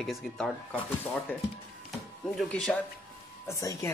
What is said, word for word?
इसकी तार काफी शॉर्ट है, जो कि शायद सही कह